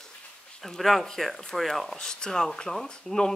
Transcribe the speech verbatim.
Een bedankje voor jou als trouwe klant. Non